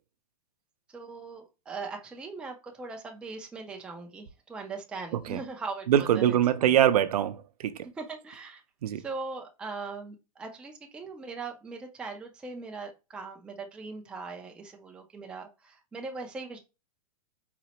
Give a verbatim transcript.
तो एक्चुअली मैं आपको थोड़ा-सा बेस में ले जाऊँगी to understand okay. How it was बिल्कुल, अ बिल्कुल, मैं तैयार रिचुअल। बैठा हूँ। ठीक है। जी। सो एक्चुअली स्पीकिंग मेरा मेरे चाइल्डहुड से मेरा काम मेरा ड्रीम था, या इसे बोलो कि मेरा मैंने वैसे ही